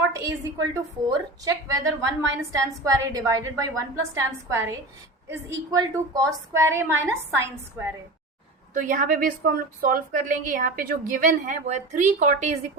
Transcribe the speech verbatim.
dot a is equal to four. Check whether one minus tan square a divided by one plus tan square a is equal to cos square a minus sin square a. तो यहाँ पे भी इसको हम लोग solve कर लेंगे. यहाँ पे जो गिवन है वो है three cot a is equal